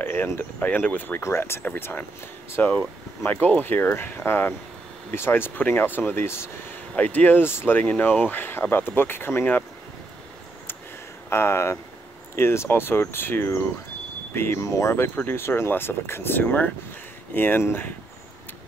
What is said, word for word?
and I end it with regret every time. So my goal here, um, besides putting out some of these ideas, letting you know about the book coming up, uh, is also to be more of a producer and less of a consumer in